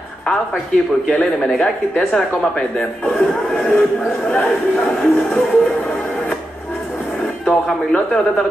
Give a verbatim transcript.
Αλφα Κύπρου και Ελένη Μενεγάκη τέσσερα κόμμα πέντε. Το χαμηλότερο τέταρτο